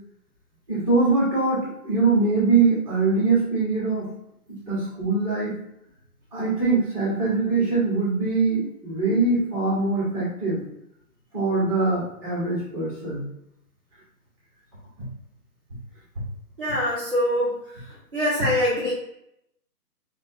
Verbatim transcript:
If those were taught, you know, maybe earliest period of the school life, I think self education would be really far more effective for the average person. Yeah, so yes, I agree.